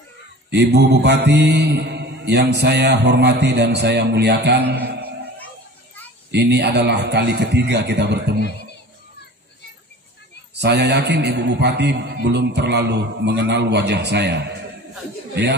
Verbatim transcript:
Ibu Bupati yang saya hormati dan saya muliakan, ini adalah kali ketiga kita bertemu. Saya yakin Ibu Bupati belum terlalu mengenal wajah saya. Ya.